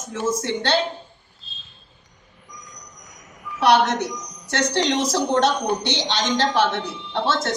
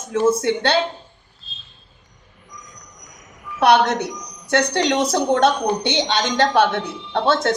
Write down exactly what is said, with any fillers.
ലൂസിൻ്റെ പകുതി, ചെസ്റ്റ് ലൂസും കൂടെ കൂട്ടി അതിൻ്റെ പകുതി. അപ്പോൾ ചെസ്റ്റ്